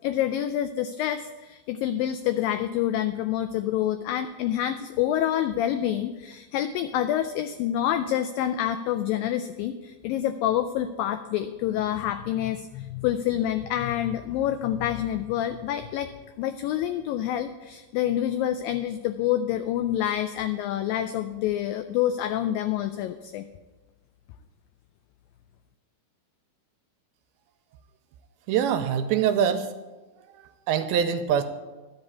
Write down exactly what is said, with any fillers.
It reduces the stress, it will build the gratitude and promotes the growth and enhances overall well-being. Helping others is not just an act of generosity, it is a powerful pathway to the happiness, fulfillment and more compassionate world. By like by choosing to help, the individuals enrich the, both their own lives and the lives of the those around them also, I would say. Yeah, helping others, encouraging pers-